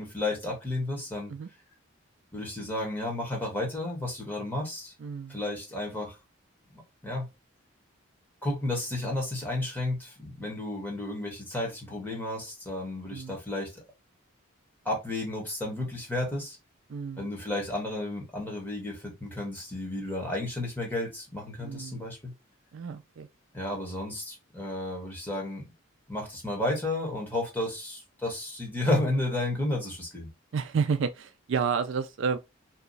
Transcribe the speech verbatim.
vielleicht abgelehnt wirst, dann Mhm. würde ich dir sagen, ja, mach einfach weiter, was du grade machst. Mhm. Vielleicht einfach, ja, gucken, dass es dich anders nicht einschränkt. Wenn du wenn du irgendwelche zeitlichen Probleme hast, dann würde ich da Mhm. vielleicht abwägen, ob's dann wirklich wert ist. Mhm. Wenn du vielleicht andere andere Wege finden könntest, die wie du dann eigenständig mehr Geld machen könntest zum Mhm. Beispiel. Ah, okay. Ja, aber sonst, äh, würde ich sagen, mach das mal weiter und hoffe, dass dass sie dir am Ende deinen Gründerzuschuss geben. Ja, also das, äh